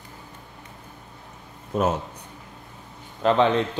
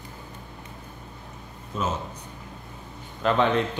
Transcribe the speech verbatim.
Pronto. Trabalhei